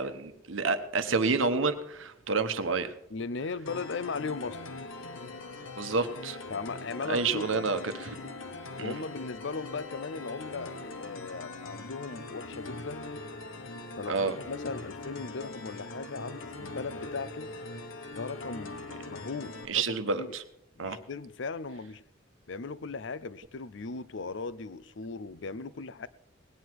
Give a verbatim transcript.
الاسيويين عموما بطريقه مش طبيعيه. لان هي البلد قايمه عليهم اصلا. بالظبط. عم- عماله اي فلوس شغلانه كده. مم. وهم بالنسبه لهم بقى كمان العمله آه، عندهم وحشه جدا. فلو اه واخد مثلا ألفين درهم ولا حاجه عنده في البلد بتاعته، ده رقم مهول، يشتري رقم البلد. كبير. اه بيشتروا فعلا، هم بيش... بيعملوا كل حاجه، بيشتروا بيوت واراضي وقصور وبيعملوا كل حاجه.